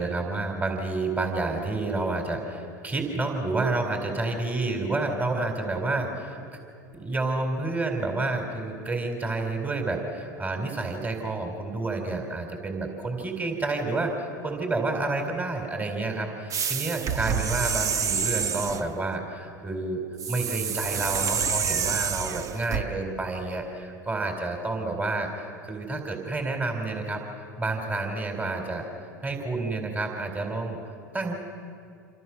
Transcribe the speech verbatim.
นะครับว่าบางทีบางอย่างที่เราอาจจะคิดเนาะหรือว่าเราอาจจะใจดีหรือว่าเราอาจจะแบบว่ายอมเพื่อนแบบว่าคือเกรงใจด้วยแบบอ่านิสัยใจคอของคุณด้วยเนี่ยอาจจะเป็นแบบคนขี้เกรงใจหรือว่าคนที่แบบว่าอะไรก็ได้อะไรอย่างเงี้ยครับทีเนี้ยกลายเป็นว่าบางทีเพื่อนก็แบบว่าคือไม่เกรงใจเราเนาะพอเห็นว่าเราแบบง่ายเกินไปเงี้ยก็อาจจะต้องแบบว่าคือถ้าเกิดให้แนะนำเนี่ยนะครับบางครั้งเนี่ยก็อาจจะให้คุณเนี่ยนะครับอาจจะลองตั้ง